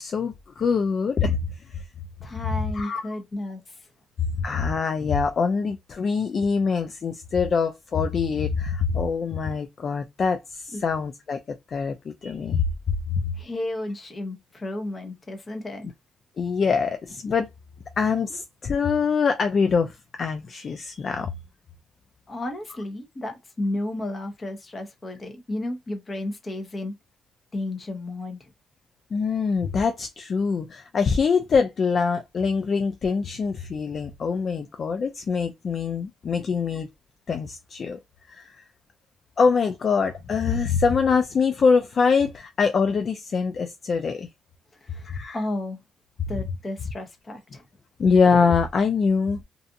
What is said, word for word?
So good. Thank goodness. Ah, yeah, only three emails instead of forty-eight. Oh my god, that sounds like a therapy to me. Huge improvement, isn't it? Yes, but I'm still a bit of anxious now. Honestly, that's normal after a stressful day. You know, your brain stays in danger mode. Hmm, that's true. I hate that la- lingering tension feeling. Oh my god, it's make me making me tense too. Oh my god, uh, someone asked me for a file I already sent yesterday. Oh, the disrespect. Yeah, I knew.